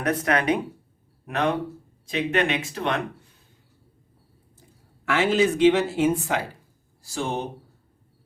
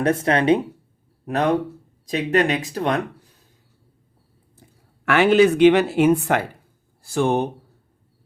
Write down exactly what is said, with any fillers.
Understanding. Now check the next one. Angle is given inside. So